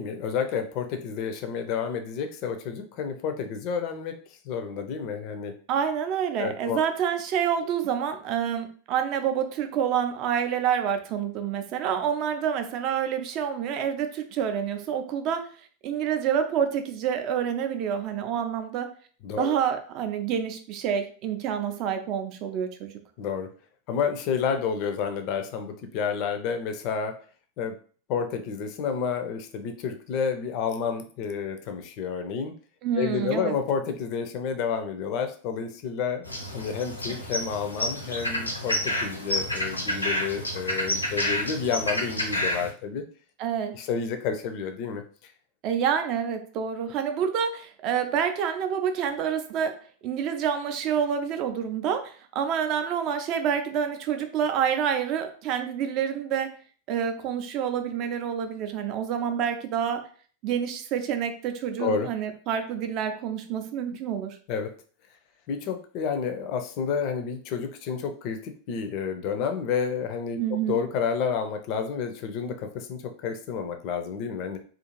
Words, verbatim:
Özellikle Portekiz'de yaşamaya devam edecekse o çocuk, hani, Portekizce öğrenmek zorunda değil mi? Hani, Aynen öyle. evet, E, o zaten şey olduğu zaman, emm, anne baba Türk olan aileler var tanıdığım mesela. Onlarda mesela öyle bir şey olmuyor. Evde Türkçe öğreniyorsa okulda İngilizce ve Portekizce öğrenebiliyor. Hani, o anlamda Doğru. daha, hani, geniş bir şey, imkâna sahip olmuş oluyor çocuk. Doğru. Ama şeyler de oluyor zannedersem bu tip yerlerde. Mesela, eee, Portekiz'desin ama, işte, bir Türk'le bir Alman, eee, tanışıyor örneğin. Hımm, Evleniyorlar evet. ama Portekiz'de yaşamaya devam ediyorlar. Dolayısıyla, hani, hem Türk hem Alman hem Portekizce, eee, dilleri, eee, devreye giriyor. Bir yandan da İngilizce var tabii. Evet. İşler iyice karışabiliyor, değil mi? E, yani, evet, doğru. Hani, burada, eee, belki anne baba kendi arasında İngilizce anlaşıyor olabilir o durumda ama önemli olan şey belki de, hani, çocukla ayrı ayrı kendi dillerinde, eee, konuşuyor olabilmeleri olabilir. Hani, o zaman belki daha geniş seçenekte çocuğun, Doğru. hani, farklı diller konuşması mümkün olur. Evet. Birçok, yani, aslında, hani, bir çocuk için çok kritik bir, eee, dönem ve, Hı hani, çok hı. doğru kararlar almak lazım ve çocuğun da kafasını çok karıştırmamak lazım, değil mi? Hani